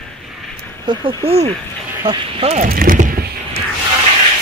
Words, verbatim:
Hoo hoo hoo! Ha ha!